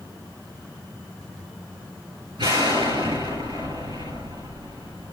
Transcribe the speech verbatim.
(no speech)